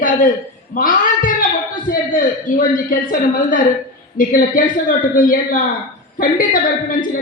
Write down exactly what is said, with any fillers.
ಮಾತೆಲ್ಲ ಒಟ್ಟು ಸೇರಿದು ಈ ಒಂದು ಕೆಲಸ ಮಲ್ದಾರು ನಿಕ್ಕೆಲ್ಲ ಕೆಲಸದೊಟ್ಟಿಗೆ ಎಲ್ಲ ಖಂಡಿತ ಬರ್ಪಣಂಚಿನ